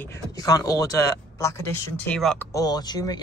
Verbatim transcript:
You can't order Black Edition, T-Rock or Turmeric